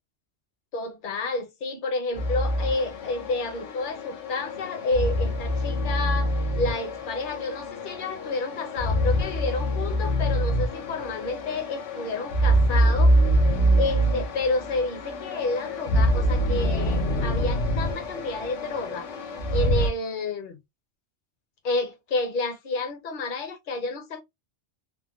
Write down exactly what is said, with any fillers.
Total, sí, por ejemplo, eh, eh, de abuso de sustancias, eh, esta chica, la expareja, yo no sé si ellos estuvieron casados, creo que vivieron juntos, pero no sé si formalmente estuvieron casados, este, pero se dice que él la droga, o sea, que había tanta cantidad de droga en el, eh, que le hacían tomar a ellas que a ella no se